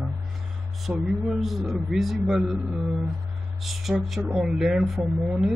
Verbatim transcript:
So viewers, visible uh, structure on land from moon is